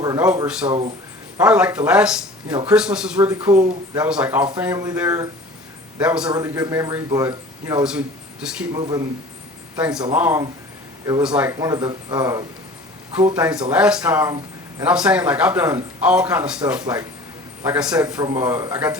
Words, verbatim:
over and over. So probably like the last, you know, Christmas was really cool. That was like all family there. That was a really good memory. But, you know, as we just keep moving things along, it was like one of the uh, cool things the last time. And I'm saying, like, I've done all kind of stuff. Like, like I said, from uh, I got to